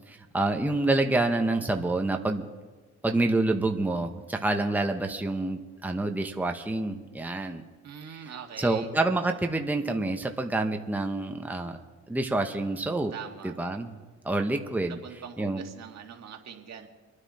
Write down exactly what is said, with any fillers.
Ah, yung lalagyanan ng sabon na 'pag 'pag nilulubog mo tsaka lang lalabas yung ano, dishwashing, 'yan. Hmm, So, okey. para makatipid din kami sa paggamit ng, ah, dishwashing soap, 'di Tama. ba, or liquid, Sabon yung panghugas ng ano, mga pinggan.